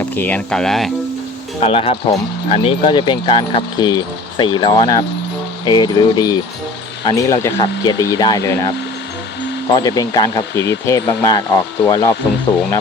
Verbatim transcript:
ขับขี่กันก่อนเลยเอาละครับผมอันนี้ก็จะเป็นการขับขี่สี่ล้อนะครับ เอ ดับเบิลยู ดี อันนี้เราจะขับเกียร์ดีได้เลยนะครับก็จะเป็นการขับขี่ที่เทพมากๆออกตัวรอบสูงๆนะ